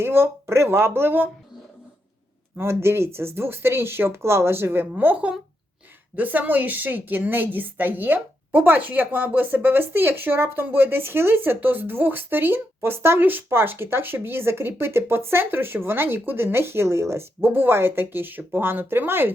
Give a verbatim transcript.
красиво, привабливо. Ну, от дивіться, з двох сторін ще обклала живим мохом. До самої шийки не дістає. Побачу, як вона буде себе вести. Якщо раптом буде десь хилитися, то з двох сторін поставлю шпажки, так, щоб її закріпити по центру, щоб вона нікуди не хилилась. Бо буває таке, що погано тримають.